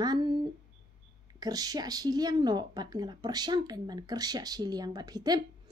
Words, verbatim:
an kersia siliang no pat ngala persyangken man kersia siliang bat hitem